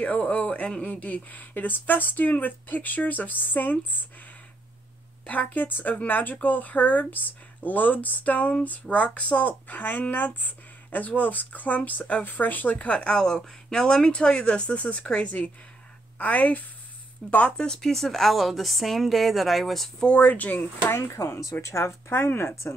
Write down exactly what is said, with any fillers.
O O N E D. It is festooned with pictures of saints, packets of magical herbs, lodestones, rock salt, pine nuts, as well as clumps of freshly cut aloe. Now let me tell you this, this is crazy. I f bought this piece of aloe the same day that I was foraging pine cones, which have pine nuts in